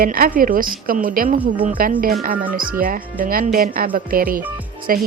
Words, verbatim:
D N A virus kemudian menghubungkan D N A manusia dengan D N A bakteri, sehingga